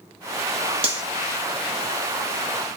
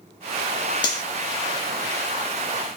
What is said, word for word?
(no speech)